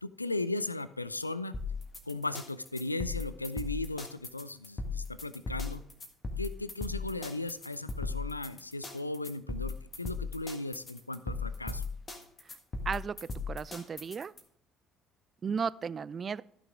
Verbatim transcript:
¿Tú qué le dirías a la persona con base a tu experiencia, lo que has vivido, lo que todo se está platicando? ¿Qué, qué, qué consejo le darías a esa persona si es joven, emprendedor? ¿Qué es lo que tú le dirías en cuanto al fracaso? Haz lo que tu corazón te diga, no tengas miedo.